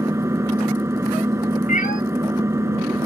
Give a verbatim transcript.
(no speech)